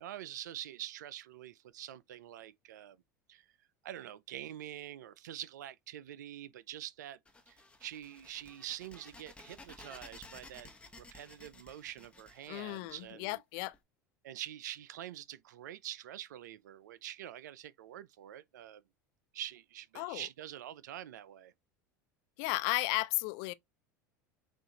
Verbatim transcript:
I always associate stress relief with something like, uh, I don't know, gaming or physical activity, but just that she she seems to get hypnotized by that repetitive motion of her hands, Mm, and yep, yep. and she she claims it's a great stress reliever, which you know I got to take her word for it. Uh, she, she but she Oh, does it all the time that way. yeah, I absolutely